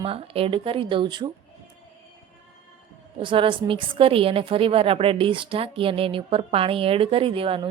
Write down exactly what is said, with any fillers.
માં એડ કરી દઉં છું। તો સરસ મિક્સ કરી અને ફરીવાર આપણે ડીશ ઢાંકી અને એની ઉપર પાણી એડ કરી દેવાનું